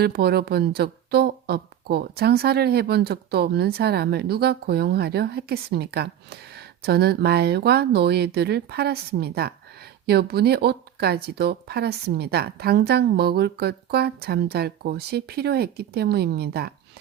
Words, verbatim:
벌어본 적도 없고 장사를 해본 적도 없는 사람을 누가 고용하려 했겠습니까? 저는 말과 노예들을 팔았습니다. 여분의 옷까지도 팔았습니다. 당장 먹을 것과 잠잘 곳이 필요했기 때문입니다.